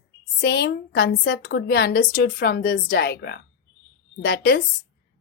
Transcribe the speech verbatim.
Same concept could be understood from this diagram. That is,